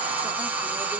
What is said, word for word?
Heeh.